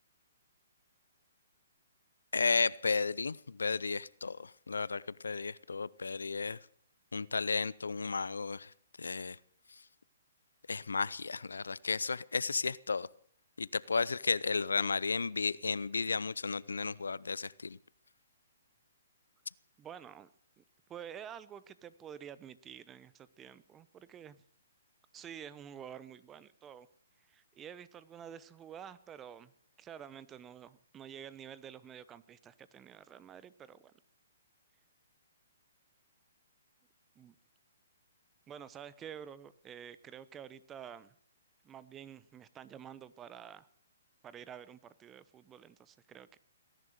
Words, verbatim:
Eh, Pedri, Pedri es todo. La verdad que Pedri es todo. Pedri es un talento, un mago, este, es magia. La verdad que eso es, ese sí es todo. Y te puedo decir que el Real Madrid envi- envidia mucho no tener un jugador de ese estilo. Bueno, pues es algo que te podría admitir en estos tiempos, porque sí, es un jugador muy bueno y todo. Y he visto algunas de sus jugadas, pero claramente no, no llega al nivel de los mediocampistas que ha tenido el Real Madrid, pero bueno. Mm. Bueno, ¿sabes qué, bro? Eh, creo que ahorita más bien me están llamando para, para ir a ver un partido de fútbol, entonces creo que